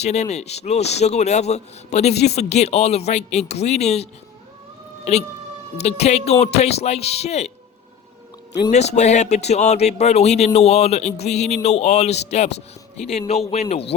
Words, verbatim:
shit in it, a little sugar, whatever. But if you forget all the right ingredients, it, the cake gonna taste like shit. And this what happened to Andre Berto. He didn't know all the ingredients. He didn't know all the steps. He didn't know when to